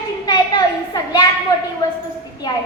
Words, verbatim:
चिंता येतं ही सगळ्यात मोठी वस्तुस्थिती आहे.